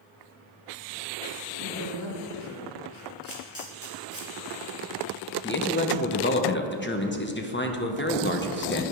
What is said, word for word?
The intellectual development of the Germans is defined to a very large extent